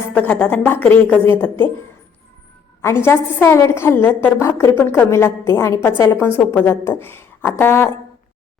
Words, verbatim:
जास्त खातात आणि भाकरी एकच घेतात ते. आणि जास्त सॅलड खाल्लं तर भाकरी पण कमी लागते आणि पचायला पण सोपं जातं. आता